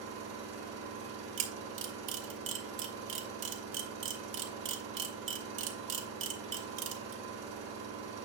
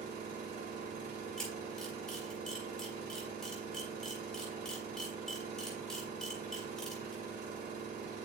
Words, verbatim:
(no speech)